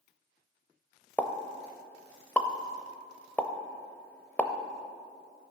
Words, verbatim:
(no speech)